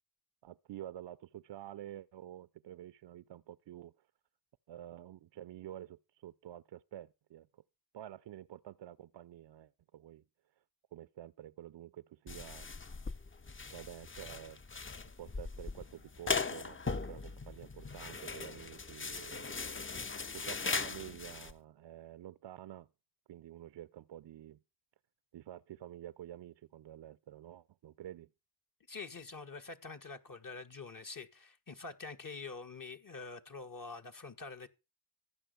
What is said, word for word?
attiva dal lato sociale o se preferisci una vita un po' più, eh, cioè migliore sotto, sotto altri aspetti, ecco. Poi alla fine l'importante è la compagnia, ecco, poi come sempre, quello dovunque tu sia, va bene, cioè, possa essere in qualsiasi posto, ma comunque una compagnia importante, gli amici, purtroppo la famiglia è lontana, quindi uno cerca un po' di, di farsi famiglia con gli amici quando è all'estero, no? Non credi? Sì, sì, sono perfettamente d'accordo, hai ragione, sì. Infatti anche io mi eh, trovo ad affrontare le